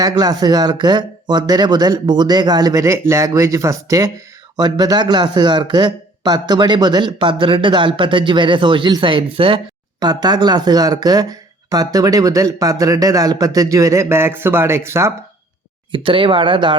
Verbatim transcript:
എട്ടാം ക്ലാസ്സുകാർക്ക് ഒന്നര മുതൽ മൂന്നേ കാല് വരെ ലാംഗ്വേജ് ഫസ്റ്റ്, ഒൻപതാം ക്ലാസ്സുകാർക്ക് പത്ത് മണി മുതൽ പന്ത്രണ്ട് നാൽപ്പത്തഞ്ച് വരെ സോഷ്യൽ സയൻസ്, പത്താം ക്ലാസ്സുകാർക്ക് പത്ത് മണി മുതൽ പന്ത്രണ്ട് നാൽപ്പത്തഞ്ച് വരെ മാത്സുമാണ് എക്സാം. ഇത്രയുമാണ് നാളെ